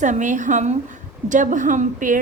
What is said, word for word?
समय हम जब हम पेड़